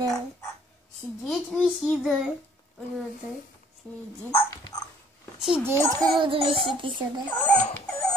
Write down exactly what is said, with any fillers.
Сидеть висит, люди, сидит. Сидеть, кому-то висит и сюда.